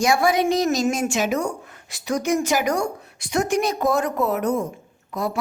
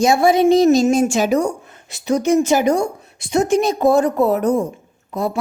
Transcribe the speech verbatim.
ఎవరిని నిందించడు, స్తుతించడు, స్తుతిని కోరుకోడు. కోపం